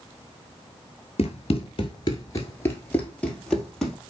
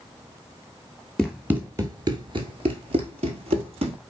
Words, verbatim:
(no speech)